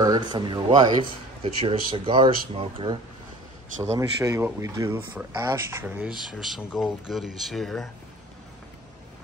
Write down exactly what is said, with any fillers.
heard from your wife that you're a cigar smoker. So let me show you what we do for ashtrays. Here's some gold goodies here.